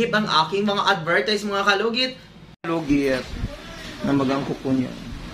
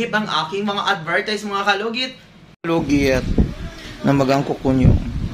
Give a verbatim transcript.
ang aking mga advertise mga kalugit. Kalugit na magang kukunyo.